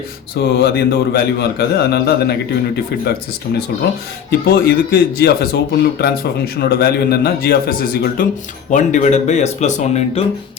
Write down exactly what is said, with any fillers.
So அது எந்த ஒரு வேல்யூவும் இருக்காது. அதனால தான் அதை நெகட்டிவ் யூனிட்டி ஃபீட்பேக் சிஸ்டம்னு சொல்கிறோம். இப்போது இதுக்கு G of S open loop transfer ஃபங்க்ஷனோட value என்னென்னா G of S is equal to one divided by S plus one into